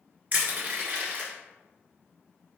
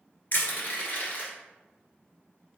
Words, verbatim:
(no speech)